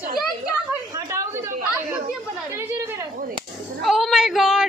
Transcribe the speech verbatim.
ये क्या भाई हटाओगे तो ओह माय गॉड